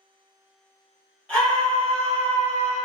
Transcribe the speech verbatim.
(no speech)